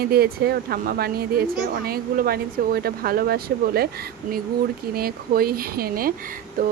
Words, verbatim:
দিয়েছে, ও ঠাম্মা বানিয়ে দিয়েছে, অনেকগুলো বানিয়েছে। ও এটা ভালোবাসে বলে উনি গুড় কিনে খই এনে তো